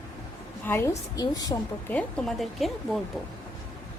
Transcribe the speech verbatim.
Various use সম্পর্কে তোমাদেরকে বলবো।